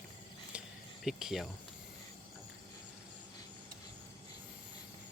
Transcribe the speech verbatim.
พริกเขียว